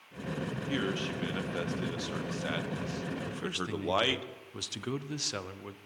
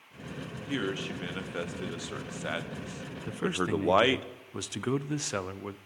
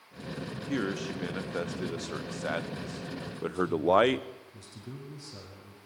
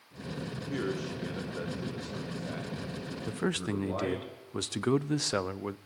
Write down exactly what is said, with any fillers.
Here she manifested a certain sadness. The first her thing delight they did was to go to the cellar with